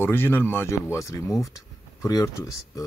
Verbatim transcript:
original module was removed prior to uh,